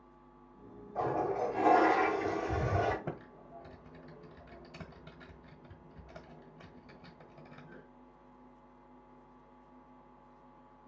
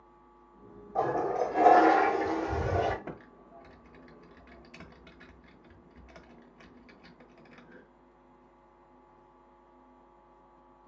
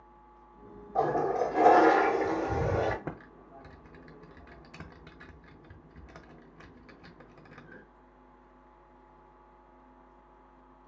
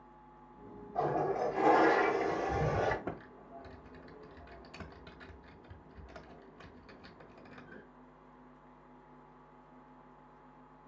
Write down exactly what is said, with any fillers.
(no speech)